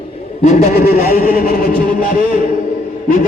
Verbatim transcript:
ఇంతమంది నాయకులు మనం వచ్చి ఉన్నారు.